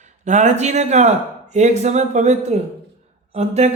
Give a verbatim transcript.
नारद जी ने कहा, एक समय पवित्र अंतःकरण